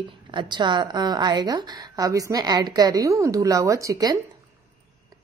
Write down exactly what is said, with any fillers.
अच्छा आएगा। अब इसमें ऐड कर रही हूँ धुला हुआ चिकन।